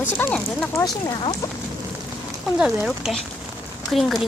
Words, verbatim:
시간이 안 된다고 하시면 혼자 외롭게 그림 그리고